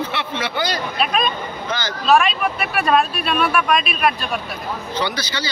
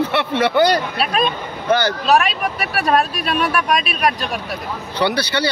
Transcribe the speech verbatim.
লড়াই প্রত্যেকটা ভারতীয় জনতা পার্টির কার্যকর্তাদের। সন্দেশখালী